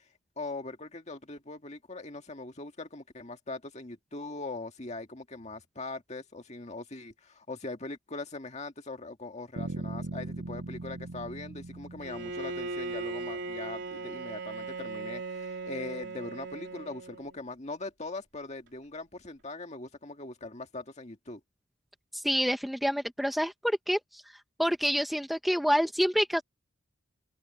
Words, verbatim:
o ver cualquier otro tipo de película y no sé, me gusta buscar como que más datos en YouTube o si hay como que más partes o si, o si, o si hay películas semejantes o, re- o, co- o relacionadas a ese tipo de película que estaba viendo y sí como que me llama mucho la atención, ya luego ma- ya de- inmediatamente terminé eh, de ver una película, buscar como que más, no de todas, pero de, de un gran porcentaje me gusta como que buscar más datos en YouTube. Sí, definitivamente. Pero ¿sabes por qué? Porque yo siento que igual siempre hay